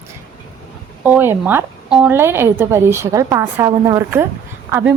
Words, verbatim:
O M R online എഴുത്ത് പരീക്ഷകൾ പാസ്സാകുന്നവർക്ക് അഭിമുഖ